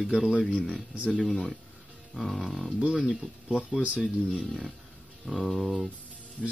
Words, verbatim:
горловины заливной было неплохое соединение.